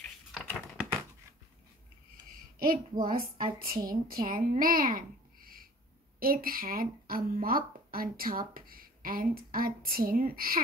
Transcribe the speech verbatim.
It was a tin can man. It had a mop on top and a tin hat.